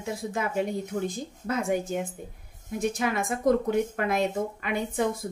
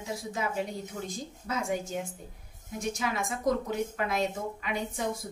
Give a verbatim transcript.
तर सुद्धा आपल्याला ही थोडीशी भाजायची असते, म्हणजे छान असा कुरकुरीतपणा येतो आणि चव सुद्धा